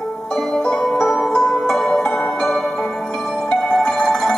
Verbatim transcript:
(no speech)